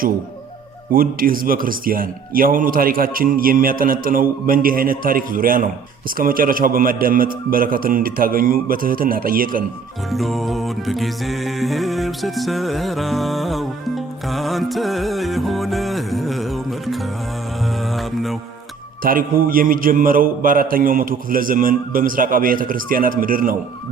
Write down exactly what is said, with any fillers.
ውድ የህዝበ ክርስቲያን ያሁኑ ታሪካችን የሚያጠነጥነው በእንዲህ አይነት ታሪክ ዙሪያ ነው። እስከ መጨረሻው በማዳመጥ በረከትን እንድታገኙ በትህትና ጠየቅን። ሁሉን በጊዜው ስትሰራው ካንተ የሆነው መልካም ነው። ታሪኩ የሚጀመረው በአራተኛው መቶ ክፍለ ዘመን በምስራቅ አብያተ ክርስቲያናት ምድር ነው።